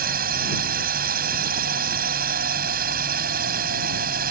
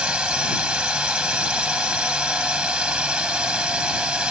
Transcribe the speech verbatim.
(no speech)